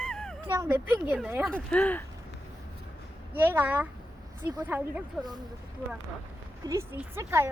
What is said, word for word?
그냥 내팽개네요. 얘가 지구 자기장처럼 이렇게 돌아서 그릴 수 있을까요?